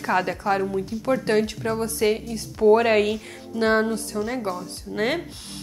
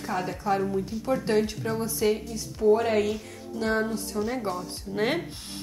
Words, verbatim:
É claro, muito importante para você expor aí na, no seu negócio, né?